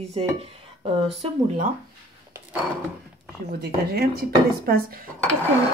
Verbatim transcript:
utiliser euh, ce moule là. Je vais vous dégager un petit peu l'espace pour que vous